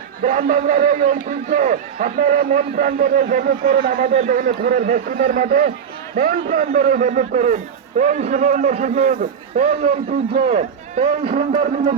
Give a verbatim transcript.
গ্রাম বাংলার এই ঐতিহ্য আপনারা মন প্রাণ ধরে উপভোগ করুন। আমাদের দৌলতপুরের দক্ষিণের মাঠে মন প্রাণ ধরে উপভোগ করুন এই সুবর্ণ সুযোগ, এই ঐতিহ্য, এই সুন্দর